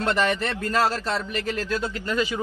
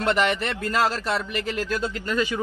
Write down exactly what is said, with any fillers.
बताए थे बिना अगर कार प्ले के लेते हो तो कितने से शुरू